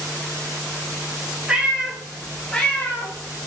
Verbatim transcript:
(no speech)